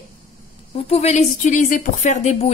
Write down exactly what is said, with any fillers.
Vous pouvez les utiliser pour faire des boules